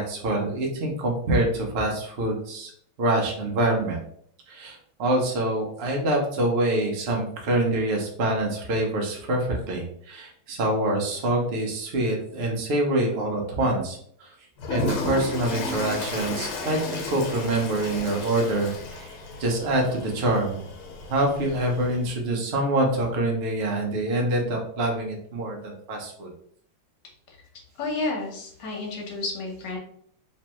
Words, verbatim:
as well, eating compared to fast food's rush environment. Also, I love the way some culinarias balance flavors perfectly. Sour, salty, sweet, and savory all at once. And personal interactions, like the cook remembering your order, just add to the charm. Have you ever introduced someone to a culinary and they ended up loving it more than fast food? Oh, yes, I introduced my friend